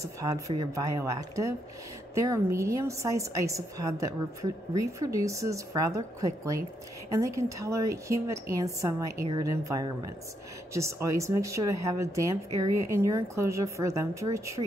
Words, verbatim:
isopod for your bioactive. They're a medium-sized isopod that repro reproduces rather quickly, and they can tolerate humid and semi-arid environments. Just always make sure to have a damp area in your enclosure for them to retreat